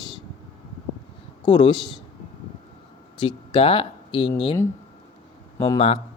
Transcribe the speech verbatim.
kurus jika ingin memak